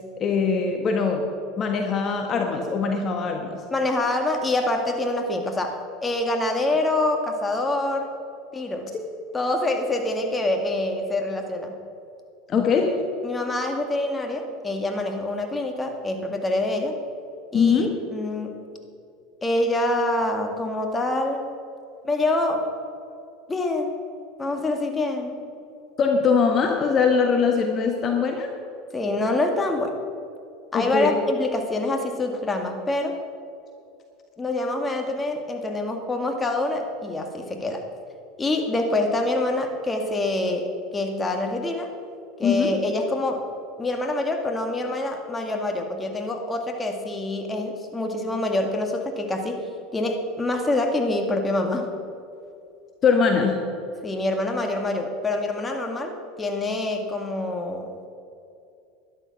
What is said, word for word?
eh, bueno, maneja armas o manejaba armas. Maneja armas y aparte tiene una finca, o sea, eh, ganadero, cazador, tiro, todo se, se tiene que ver, eh, se relaciona. Ok. Mi mamá es veterinaria, ella maneja una clínica, es propietaria de ella, y uh-huh. mmm, ella como tal me llevó bien, vamos a decir así, bien. ¿Con tu mamá? O sea, ¿la relación no es tan buena? Sí, no, no es tan buena. Hay okay. varias implicaciones así, subtramas, pero nos llevamos mediante bien, entendemos cómo es cada una y así se queda. Y después está mi hermana que, se, que está en Argentina, que uh-huh. ella es como mi hermana mayor, pero no mi hermana mayor mayor, porque yo tengo otra que sí es muchísimo mayor que nosotras, que casi tiene más edad que mi propia mamá. ¿Tu hermana? Sí, mi hermana mayor mayor, pero mi hermana normal tiene como